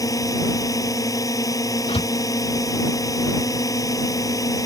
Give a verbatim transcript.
(no speech)